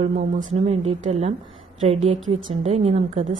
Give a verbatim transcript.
മോമോസിന് വേണ്ടിയിട്ടെല്ലാം റെഡിയാക്കി വെച്ചിട്ടുണ്ട്. ഇനി നമുക്കത്